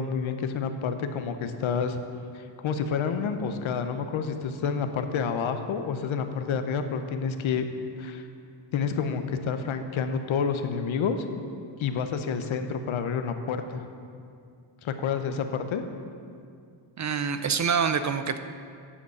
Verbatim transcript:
muy bien que es una parte como que estás, como si fuera una emboscada, no me acuerdo si estás en la parte de abajo o estás en la parte de arriba, pero tienes que, tienes como que estar flanqueando todos los enemigos y vas hacia el centro para abrir una puerta. ¿Recuerdas de esa parte? Mm, es una donde como que